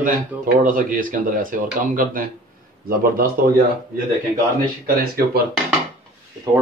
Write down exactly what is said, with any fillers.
थोड़ा सा गैस के अंदर ऐसे और कम कर दें। जबरदस्त हो गया। ये देखें गार्निश करें इसके ऊपर थोड़ा